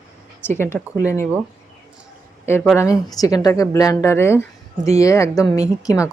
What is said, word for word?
চিকেনটা খুলে নিব। এরপর আমি চিকেনটাকে ব্লেন্ডারে দিয়ে একদম মিহি কিমা